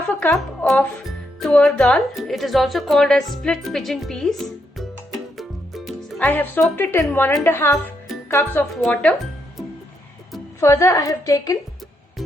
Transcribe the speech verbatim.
half a cup of tur dal. It is also called as split pigeon peas. I have soaked it in one and a half cups of water. Further, I have taken